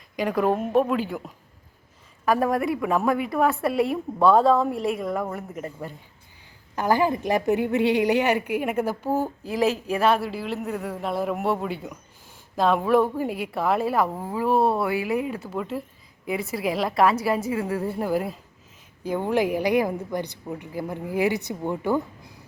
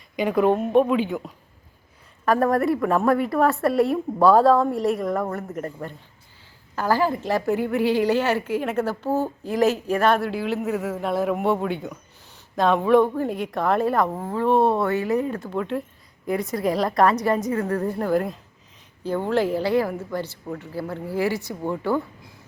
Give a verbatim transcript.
எனக்கு ரொம்ப பிடிக்கும். அந்த மாதிரி இப்போ நம்ம வீட்டு வாசல்லையும் பாதாம் இலைகள்லாம் விழுந்து கிடக்கு பாருங்க. அழகாக இருக்குல்ல, பெரிய பெரிய இலையாக இருக்குது. எனக்கு அந்த பூ இலை ஏதாவது இப்படி விழுந்துருந்ததுனால ரொம்ப பிடிக்கும். நான் அவ்வளோவுக்கும் இன்றைக்கி காலையில் அவ்வளோ இலையை எடுத்து போட்டு எரிச்சிருக்கேன். எல்லாம் காஞ்சி காஞ்சி இருந்ததுன்னு பாருங்க. எவ்வளோ இலையை வந்து பறித்து போட்டிருக்கேன் பாருங்க. எரித்து போட்டும்